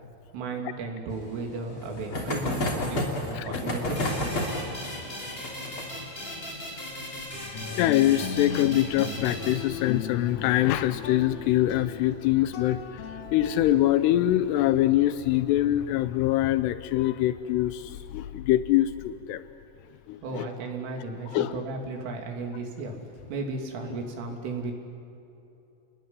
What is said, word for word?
mind tend to wither away. Yeah, it's take a bit of practice and sometimes I still skill a few things, but it's uh, rewarding uh, when you see them uh, grow and actually get used get used to them. Oh, I can imagine. I should probably try again this year. Maybe start with something